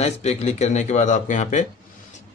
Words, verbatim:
इस पर क्लिक करने के बाद आपको यहाँ पे